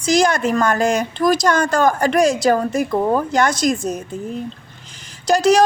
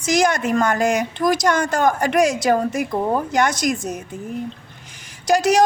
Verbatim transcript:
စီရသည်မှာလဲထူးခြားသောအတွေ့အကြုံသစ်ကိုရရှိစေသည်ကြက်တရု